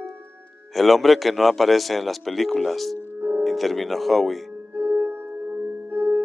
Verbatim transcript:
El hombre que no aparece en las películas, intervino Howie.